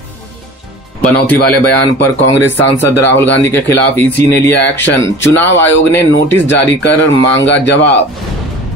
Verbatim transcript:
पनौती वाले बयान पर कांग्रेस सांसद राहुल गांधी के खिलाफ ईसी ने लिया एक्शन। चुनाव आयोग ने नोटिस जारी कर मांगा जवाब।